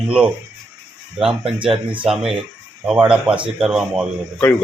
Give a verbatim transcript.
હુમલો ગ્રામ પંચાયતની સામે હવાડા પાસે કરવામાં આવ્યો હતો. કયું